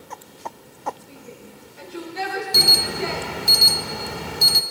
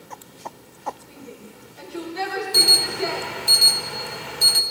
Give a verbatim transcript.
And you'll never see me again.